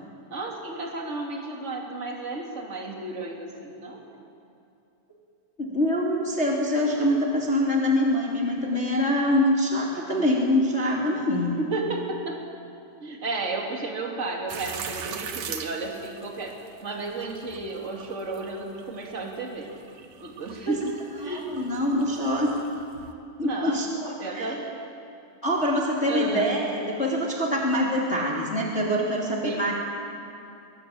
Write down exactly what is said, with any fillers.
Nossa, que engraçado. Normalmente os mais mais velhos são mais durões, assim, não? Eu não sei, você acha que é muita personalidade da minha mãe. Minha mãe também era muito chata também, não chata não. É, eu puxei meu pai. Meu pai não tem limite dele. Olha assim, qualquer. Uma vez a gente ó, chorou olhando um comercial de T V. Não, não choro. Não, não choro. Ó, oh, pra você ter uma ideia, depois eu vou te contar com mais detalhes, né? Porque agora eu quero saber mais